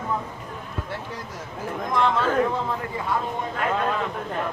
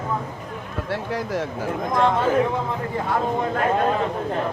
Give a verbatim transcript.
કઈ